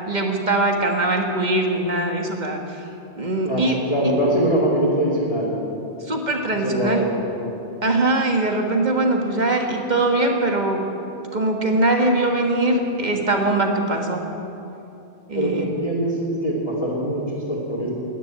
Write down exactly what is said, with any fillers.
le gustaba el carnaval queer ni nada de eso, o sea, mm, Ah, sí, y claro, y igual sigue una familia tradicional, súper tradicional. total. Ajá, y de repente, bueno, pues ya y todo bien, pero como que nadie vio venir esta bomba que pasó. Pero tú Eh entiendes que pasaron muchos factores